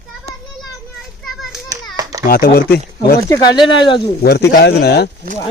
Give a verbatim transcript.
मग आता वरती वरती काढले नाही अजून, वरती काढायचं ना.